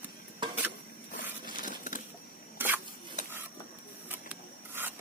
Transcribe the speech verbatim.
(no speech)